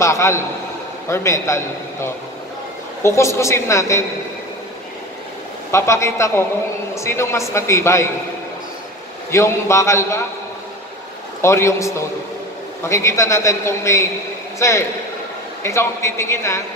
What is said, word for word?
bakal or metal. Ito. Kukuskusin natin. Papakita ko kung sino mas matibay. Yung bakal ba or yung stone. Makikita natin kung may... Sir, ikaw ang titingin ha.